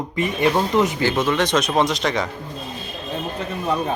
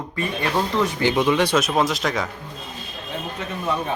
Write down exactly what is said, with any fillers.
P এবং তসবি এই বোতলটা ছয়শো পঞ্চাশ টাকা।